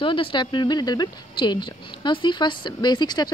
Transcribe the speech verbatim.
So the step will be little bit changed. Now see, first basic steps